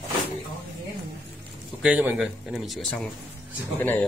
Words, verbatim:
Ok cho mọi người, cái này mình sửa xong. Cái này